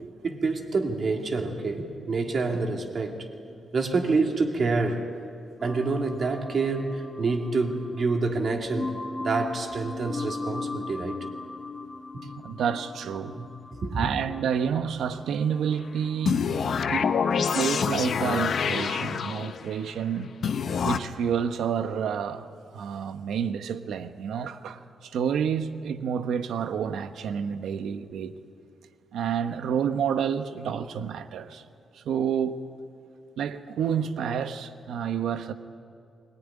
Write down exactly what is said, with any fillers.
It builds the nature, okay? Nature and the respect. Respect leads to care. And you know, like that care need to give the connection that strengthens responsibility, right? That's true. And uh, you know, sustainability it feels like uh, inflation. You know, inflation which fuels our uh, uh, main discipline. You know, stories it motivates our own action in a daily way, and role models it also matters. So, like who inspires uh, your